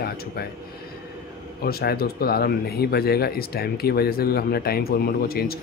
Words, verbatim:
आ चुका है और शायद दोस्तों अलार्म नहीं बजेगा इस टाइम की वजह से, क्योंकि हमने टाइम फॉर्मेट को चेंज